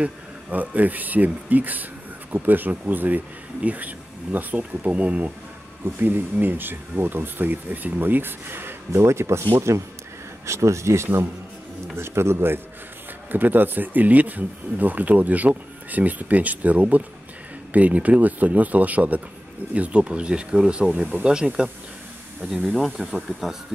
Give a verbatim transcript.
эф семь икс в купешном кузове. Их на сотку, по-моему, купили меньше. Вот он стоит, эф семь икс. Давайте посмотрим, что здесь нам, значит, предлагает. Комплектация Элит, двухлитровый движок, семиступенчатый робот, передний привод, сто девяносто лошадок. Из допов здесь ковры салона и багажника. один миллион семьсот пятнадцать тысяч.